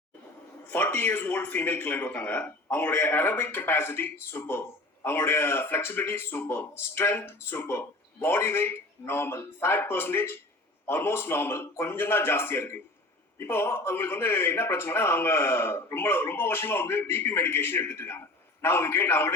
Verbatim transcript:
Forty years old female client இருக்காங்க. அவங்களுடைய aerobic capacity super, அவங்களுடைய flexibility super, strength super, body weight normal, fat percentage almost normal, கொஞ்சம் தான் ஜாஸ்தியா இருக்கு. இப்போ அவங்களுக்கு வந்து என்ன பிரச்சனைனா அவங்க ரொம்ப ரொம்ப வருஷமா வந்து பிபி மெடிகேஷன் எடுத்துட்டு இருக்காங்க. நான் அவங்க கேட்டேன், அவங்க